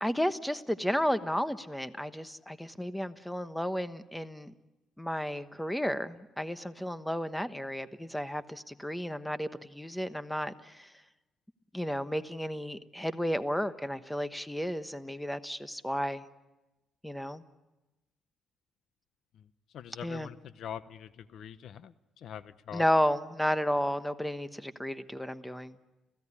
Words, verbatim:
I guess just the general acknowledgement. I just I guess maybe I'm feeling low in in my career. I guess I'm feeling low in that area because I have this degree and I'm not able to use it and I'm not, you know, making any headway at work and I feel like she is and maybe that's just why, you know. Mm. So does Yeah. everyone at the job need a degree to have to have a job? No, not at all. Nobody needs a degree to do what I'm doing.